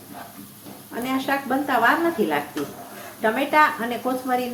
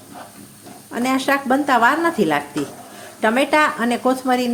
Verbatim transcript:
અને આ શાક બનતા વાર નથી લાગતી. ટમેટા અને કોથમરી